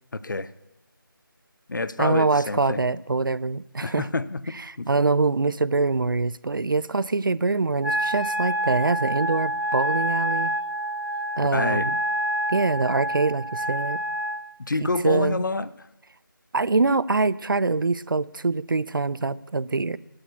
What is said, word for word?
Okay. Yeah, it's I don't probably know the why it's same called thing. that, but whatever. I don't know who Mister Barrymore is, but yeah, it's called C J Barrymore, and it's just like that. It has an indoor bowling alley. Right. Um, yeah, the arcade, like you said, Do you go bowling a pizza. lot? I, you know, I try to at least go two to three times out of the year.